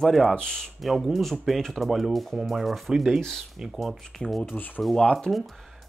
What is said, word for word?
variados. Em alguns o Pentium trabalhou com uma maior fluidez, enquanto que em outros foi o Athlon.